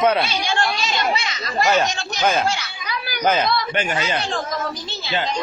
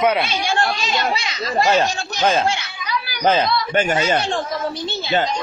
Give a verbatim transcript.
Para. Vaya, vaya, vaya. Venga, ya. Ya.